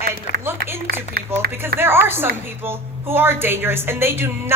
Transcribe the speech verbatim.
and look into people, because there are some people who are dangerous and they do not